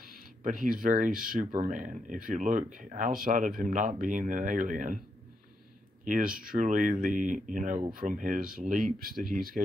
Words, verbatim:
but he's very Superman. If you look outside of him not being an alien, he is truly the, you know, from his leaps that he's capable